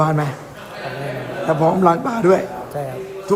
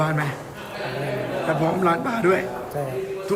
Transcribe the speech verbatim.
บ้านไหมแต่พร้อมล้างตาด้วยใช่ครับ